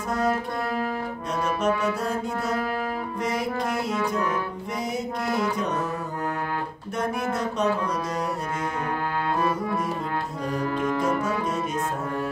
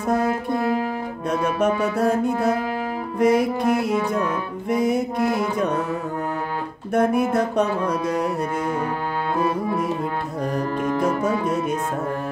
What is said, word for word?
साके दादा पापा दा निदा वेखी जा वेखी जा दानी दा पामा रे कोने बिठा के कपा रे सा।